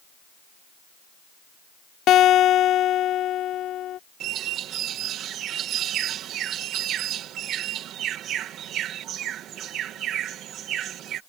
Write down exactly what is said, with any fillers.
(no speech)